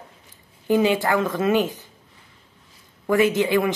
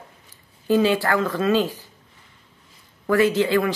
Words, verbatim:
إني تعاون غنيت وذا يدي عيون